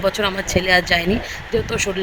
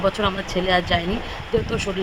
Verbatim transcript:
বছর আমার ছেলে আর যায়নি, যেহেতু শরীর